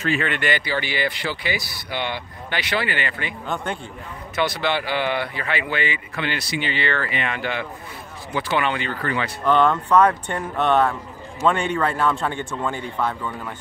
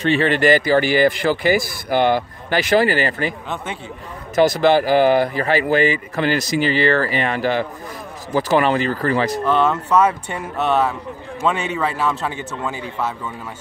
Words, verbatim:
We're here today at the R D A F Showcase. Uh, nice showing today, Anthony. Oh, thank you. Tell us about uh, your height and weight coming into senior year and uh, what's going on with you recruiting-wise. Uh, I'm five ten, uh, I'm one eighty right now. I'm trying to get to one eighty-five going into my